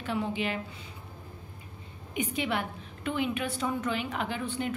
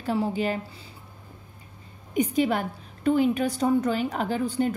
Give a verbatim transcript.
कम हो गया है। इसके बाद टू इंटरेस्ट ऑन ड्राइंग, अगर उसने